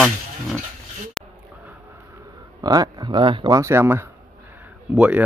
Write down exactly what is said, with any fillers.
Đấy, đây các bác xem buổi